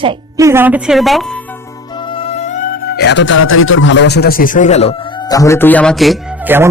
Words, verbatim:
চাই, প্লিজ আমাকে ছেড়ে দাও। এত তাড়াতাড়ি তোর ভালোবাসাটা শেষ হয়ে গেল? তাহলে তুই আমাকে কেমন